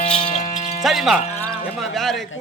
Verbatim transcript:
சரிம்மா. ஏம்மா வேற